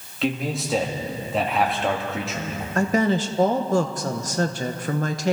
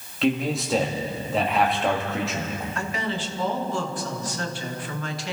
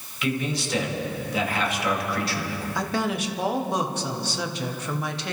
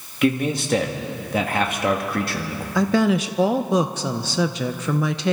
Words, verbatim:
Give me instead that half-starved creature. I banish all books on the subject from my table.